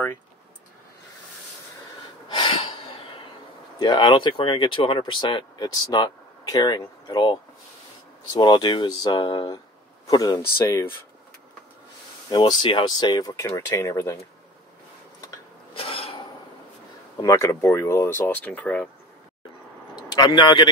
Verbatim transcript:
Yeah, I don't think we're going to get to one hundred percent. It's not caring at all. So what I'll do is uh, put it in save. And we'll see how save can retain everything. I'm not going to bore you with all this Austin crap. I'm now getting